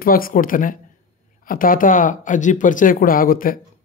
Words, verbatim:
Gift box ಕೊಡ್ತಾನೆ. ಆ ತಾತ ಅಜ್ಜಿ ಪರಿಚಯ ಕೂಡ ಆಗುತ್ತೆ.